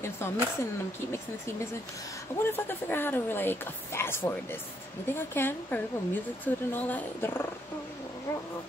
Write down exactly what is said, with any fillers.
And so I'm mixing and I'm keep mixing and keep mixing. I wonder if I can figure out how to like fast forward this. You think I can? Probably put music to it and all that.